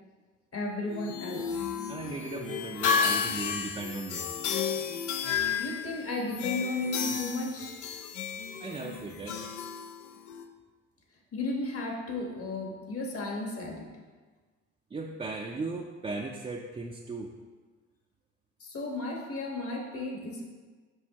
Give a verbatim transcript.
everyone else. And I needed a moment where I didn't depend on them. You think I depend on you too much? I never felt that. You didn't have to, uh, your silence said it. Your, pan- your panic said things too. So my fear, my pain is